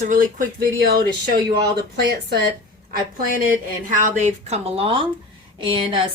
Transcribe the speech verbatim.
a really quick video to show you all the plants that I planted and how they've come along. And uh,